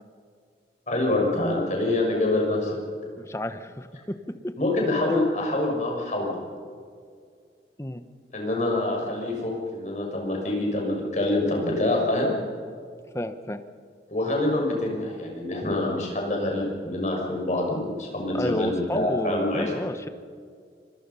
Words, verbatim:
أيوه، أنت أنت ليه يعني جابر نَفْسك؟ مش عارف. ممكن نحاول أحاول معاه محاولة. إمم. إن أنا أخلّيه يفُك، إن أنا طَب ما تيجي، طَب ما نتكلّم، طَب بتاع، فاهم؟ فاهم، فاهم. وغالبًا بتنجح يعني، إن إحنا مش حد غريب، كُلّنا عارفين بعض وأصحاب من أيوه زمان وبتاع، وأصحابه فاهم ماشي، آه، ش